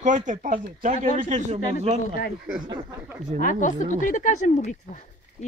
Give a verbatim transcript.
Койте, пази, чакай, викаш, Амазонка. А после тук и да кажем молитва.